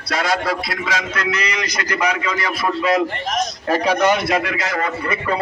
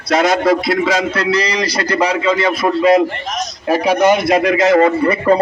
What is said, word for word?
যারা দক্ষিণ প্রান্তে নীল সেটি বারকাউনিয়া ফুটবল একাদশ, যাদের গায়ে অর্ধেক